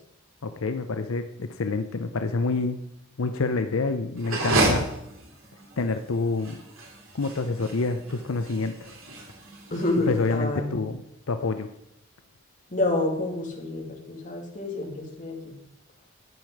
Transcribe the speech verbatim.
Ok, me parece excelente, me parece muy, muy chévere la idea y me encanta tener tu, como tu asesoría, tus conocimientos y pues obviamente Dale. tu, tu apoyo. No, con gusto, Jennifer. Tú sabes que siempre estoy aquí.